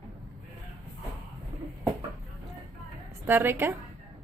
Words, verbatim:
¿Está rica?